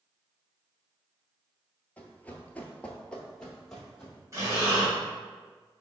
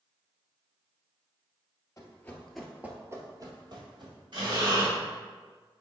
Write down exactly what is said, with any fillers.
(no speech)